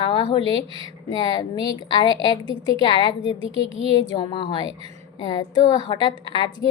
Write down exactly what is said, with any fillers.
হাওয়া হলে মেঘ আর একদিক থেকে আর এক দিকে গিয়ে জমা হয়। তো হঠাৎ আজকে